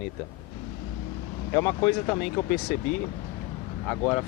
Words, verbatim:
É uma coisa também que eu percebi agora